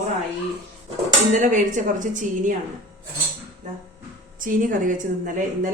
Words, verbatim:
ആയി. ഇന്നലെ മേടിച്ച കുറച്ച് ചീനിയാണ്. ചീനി കറി വെച്ചത് ഇന്നലെ ഇന്നലെ